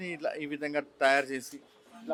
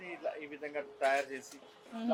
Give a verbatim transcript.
ఇట్లా ఈ విధంగా తయారు చేసి